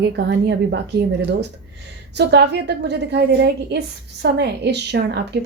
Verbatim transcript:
ये कहानी अभी बाकी है मेरे दोस्त। सो so, काफ़ी हद तक मुझे दिखाई दे रहा है कि इस समय इस क्षण आपके